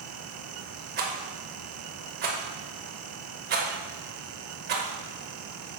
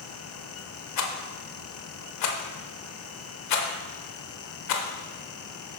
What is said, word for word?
(no speech)